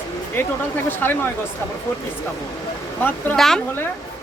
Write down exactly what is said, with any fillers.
এই টোটাল থাকবে সাড়ে নয় গজ কাপড়, ফোর পিস কাপড়। মাত্র হলে